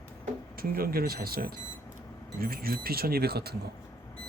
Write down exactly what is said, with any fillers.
충전기를 잘 써야 돼. 유피 천이백 같은 거